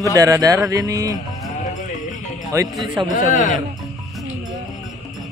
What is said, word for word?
Berdarah-darah dia nih. Oh itu sabu-sabunya.